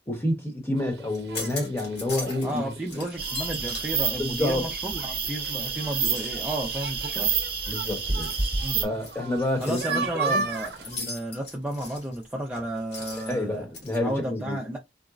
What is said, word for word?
وفي تي- تيمات او ناس يعني اللي هو ايه اه في مش بروجكت مانجر، في ر- مدير بالظبط مشروع، في في مد... اه فاهم الفكره. بالظبط كده. مم. فاحنا بقى خلاص يا باشا، ن- نرتب بقى مع بعض ونتفرج على نهائي بقى نهائي العودة الشامبيونز ليج. بتاع لا